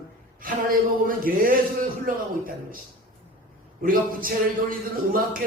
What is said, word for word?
하나님의 복음은 계속 흘러가고 있다는 것입니다. 우리가 부채를 돌리든 음악회